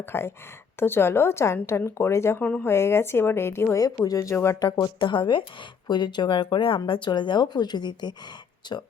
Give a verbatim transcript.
খায়। তো চলো চান টান করে যখন হয়ে গেছে এবার রেডি হয়ে পুজোর জোগাড়টা করতে হবে। পুজোর জোগাড় করে আমরা চলে যাব পুজো দিতে।